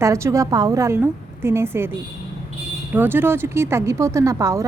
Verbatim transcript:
తరచుగా పావురాలను తినేసేది. రోజు రోజుకి తగ్గిపోతున్న పావురాలు